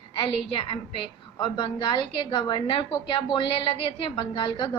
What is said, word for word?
Elijah Aamby. और बंगाल के governor को क्या बोलने लगे थे? बंगाल का